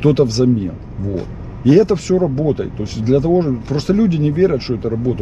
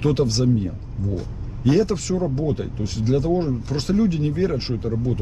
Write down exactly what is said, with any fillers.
кто-то взамен. Вот. И это все работает. То есть для того же... Просто люди не верят, что это работает.